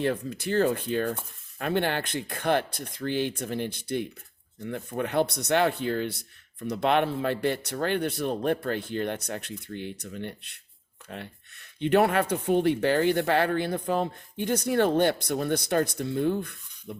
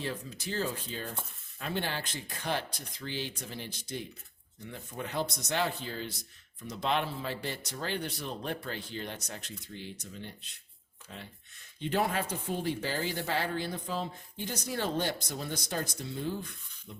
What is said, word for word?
of material here, I'm going to actually cut to three eighths of an inch deep. And that for what helps us out here is from the bottom of my bit to right of this little lip right here, that's actually three eighths of an inch. Okay. You don't have to fully bury the battery in the foam. You just need a lip so when this starts to move, the